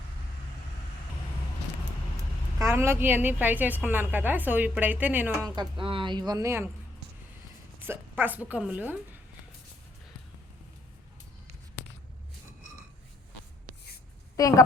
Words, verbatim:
కారంలోకి ఇవన్నీ ఫ్రై చేసుకున్నాను కదా. సో ఇప్పుడైతే నేను ఇవన్నీ అను పసుపు కొమ్ములు ఇంకా